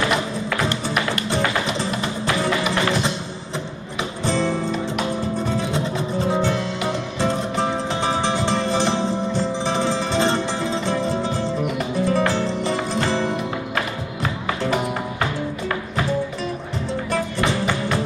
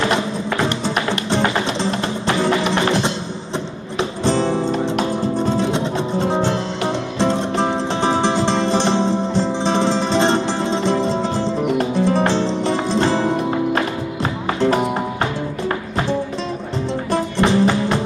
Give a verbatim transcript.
(no speech)